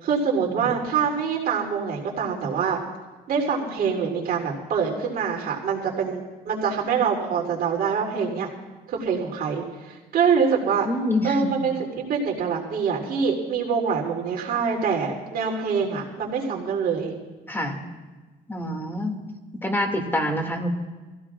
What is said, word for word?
คือสมมติว่าถ้าไม่ตามวงไหนก็ตามแต่ว่าได้ฟังเพลงหรือมีการแบบเปิดขึ้นมาค่ะมันจะเป็นมันจะทำให้เราพอจะเดาได้ว่าเพลงเนี้ยคือเพลงของใครก็เลยรู้สึกว่าอืเออมันม เป็นสิ่งที่เป็นเอกลักษณ์ดีอะที่มีวงหลายวงในค่ายแต่แนวเพลงอะมันไม่ซ้ำกันเลยค่ะอ๋อก็น่าติดตามนะคะ